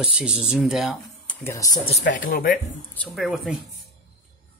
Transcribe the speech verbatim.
Let's see, so zoomed out. I gotta set this back a little bit, so bear with me.